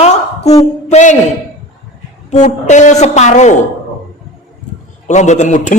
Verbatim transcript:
kuping putil separo. Kula mboten mudeng